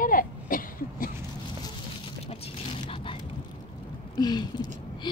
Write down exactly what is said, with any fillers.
Get it. What's he doing, Papa?